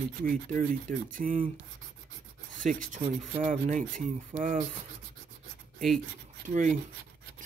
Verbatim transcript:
three, thirty, thirteen, six, twenty-five, nineteen, five, eight, three,